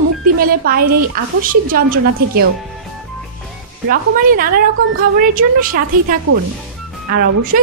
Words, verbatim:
মুক্তি মেলে পায়ের এই আকস্মিক যন্ত্রণা থেকেও। রকমারি নানা রকম খবরের জন্য সাথেই থাকুন আর অবশ্যই